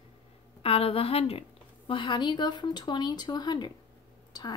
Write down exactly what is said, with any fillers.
out of the one hundred. Well, how do you go from twenty to one hundred?